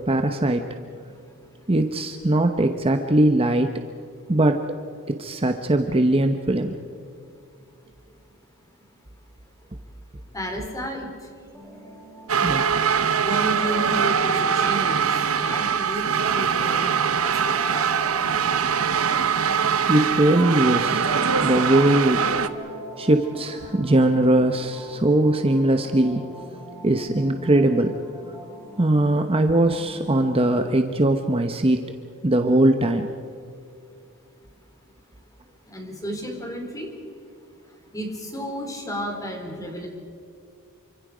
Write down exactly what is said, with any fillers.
Parasite. It's not exactly light, but it's such a brilliant film. Parasite. What gave you its chills? I need to revisit it. It really is. The way it shifts genres so seamlessly is incredible. Uh, I was on the edge of my seat the whole time. And the social commentary, it's so sharp and relevant.